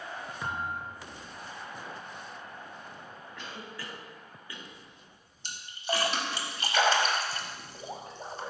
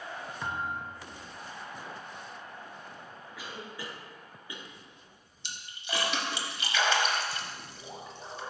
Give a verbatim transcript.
(no speech)